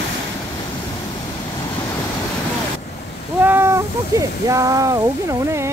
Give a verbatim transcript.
우와, 꼭지. 야, 오긴 오네.